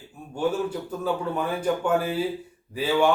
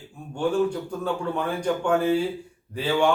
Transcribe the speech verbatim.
బోధకుడు చెప్తున్నప్పుడు మనం ఏం చెప్పాలి? దేవా